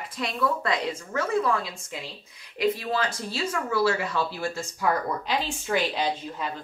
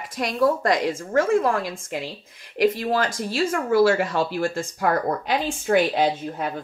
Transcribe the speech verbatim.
rectangle that is really long and skinny. If you want to use a ruler to help you with this part or any straight edge you have